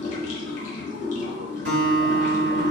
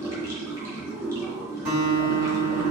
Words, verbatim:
(no speech)